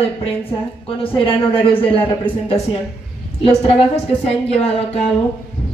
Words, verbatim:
de prensa conocerán horarios de la representación, los trabajos que se han llevado a cabo